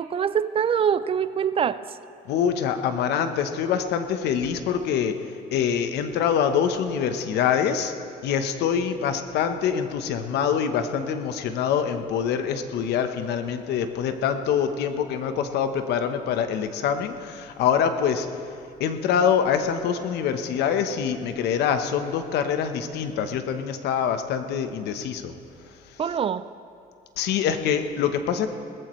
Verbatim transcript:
¿Cómo has estado? ¿Qué me cuentas? Pucha, Amaranta, estoy bastante feliz porque eh, he entrado a dos universidades y estoy bastante entusiasmado y bastante emocionado en poder estudiar finalmente después de tanto tiempo que me ha costado prepararme para el examen. Ahora pues he entrado a esas dos universidades y me creerás, son dos carreras distintas. Yo también estaba bastante indeciso. ¿Cómo? Sí, es que lo que pasa